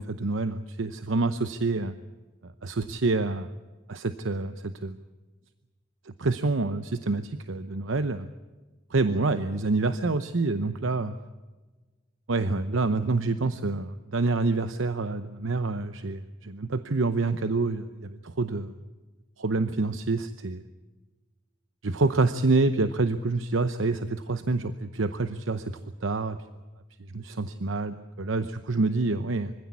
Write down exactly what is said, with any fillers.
fête de Noël. C'est c'est vraiment associé, heu, associé à à cette, heu, cette, heu, cette pression, heu, systématique, heu, de Noël. Après bon, voilà, il y a les anniversaires aussi, heu, donc là, ouais, ouais, là, maintenant que j'y pense, heu, dernier anniversaire, heu, de ma mère, heu, j'ai j'ai même pas pu lui envoyer un cadeau, il il y avait trop de problèmes financiers, c'était j'ai procrastiné, puis après du coup, je me suis dit: «Ah ça y est, ça fait trois semaines», genre et puis après je me suis dit: «Ah c'est trop tard» et puis et puis je me suis senti mal, donc là, du coup, je me dis: «Oui».